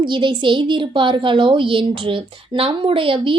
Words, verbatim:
இதை செய்திருப்பார்களோ என்று நம்முடைய